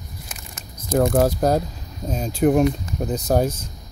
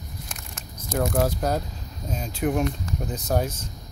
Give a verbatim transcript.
sterile gauze pad, and two of them for this size.